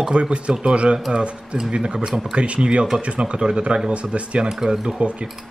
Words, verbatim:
Выпустил тоже, видно, как бы, что он покоричневел, тот чеснок, который дотрагивался до стенок духовки.